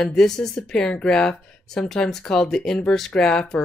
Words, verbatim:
And this is the parent graph, sometimes called the inverse graph or